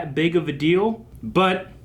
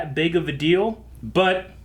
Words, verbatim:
big of a deal, but